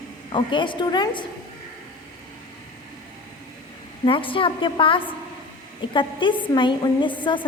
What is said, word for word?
okay students, next है आपके पास इकतीस मई उन्नीस सौ